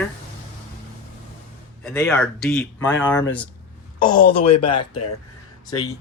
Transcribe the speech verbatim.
And they are deep. My arm is all the way back there. So you,